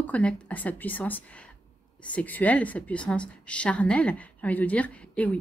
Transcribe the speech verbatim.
reconnecte à sa puissance sexuelle, sa puissance charnelle, j'ai envie de vous dire, et oui,